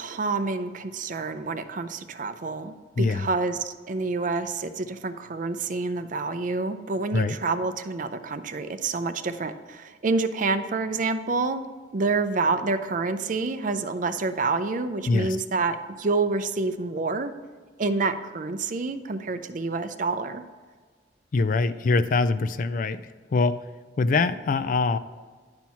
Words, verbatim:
common concern when it comes to travel Yeah. because in the U S it's a different currency and the value, but when you Right. travel to another country, it's so much different. In Japan, for example, their val their currency has a lesser value, which Yes. means that you'll receive more in that currency compared to the U S dollar. You're right. You're a thousand percent right. Well, with that, uh, uh